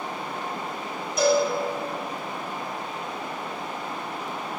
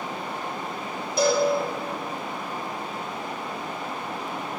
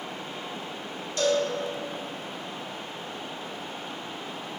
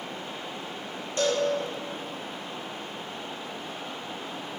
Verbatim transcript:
(no speech)